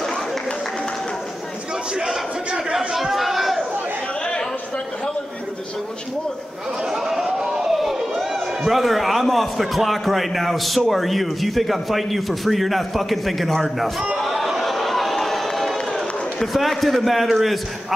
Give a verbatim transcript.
Let's go, shut up! Put your guys on! I respect the hell out of you, but just say what you want. Brother, I'm off the clock right now, so are you. If you think I'm fighting you for free, you're not fucking thinking hard enough. The fact of the matter is,